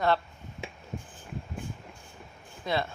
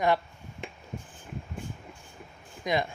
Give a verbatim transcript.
ครับเนี่ย